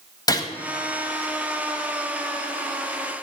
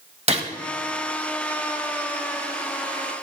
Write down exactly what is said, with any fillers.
(no speech)